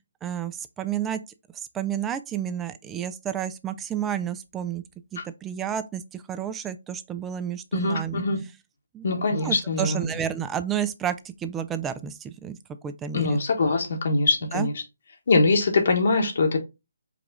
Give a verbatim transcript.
Э, вспоминать вспоминать именно, и я стараюсь максимально вспомнить какие-то приятности, хорошее, то, что было между Мгм, нами. мгм. Ну, Ну, это конечно, тоже, да. наверно, одно из практики благодарности в в какой-то Ну, мере. согласна, конечно, Да? конечно. Не, ну если ты понимаешь, что это